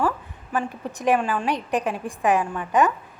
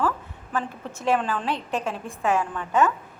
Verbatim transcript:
మనకి పుచ్చులు ఏమైనా ఉన్నా ఇట్టే కనిపిస్తాయి అన్నమాట.